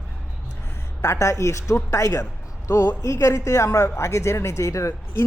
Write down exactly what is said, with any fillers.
Tata EX two tiger. তো এই গাড়িতে আমরা আগে জেনে নিই যে এটার